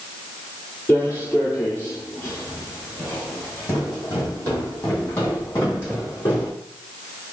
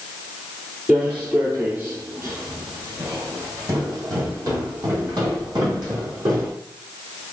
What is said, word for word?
Staircase.